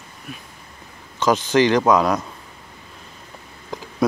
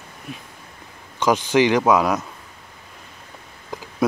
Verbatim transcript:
คอสซี่หรือเปล่านะ